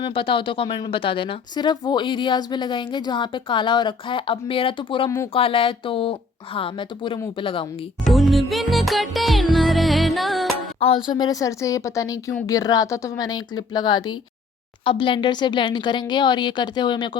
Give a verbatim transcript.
में पता हो तो कमेंट में बता देना। सिर्फ वो एरियाज में लगाएंगे जहाँ पे काला हो रखा है। अब मेरा तो पूरा मुंह काला है तो हाँ मैं तो पूरे मुंह पे लगाऊंगी। उन बिन कटे न रहना। ऑल्सो मेरे सर से ये पता नहीं क्यों गिर रहा था तो मैंने एक क्लिप लगा दी। अब ब्लेंडर से ब्लेंड करेंगे और ये करते हुए मेरे को